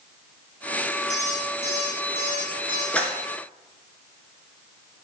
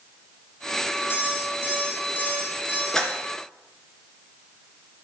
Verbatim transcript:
(no speech)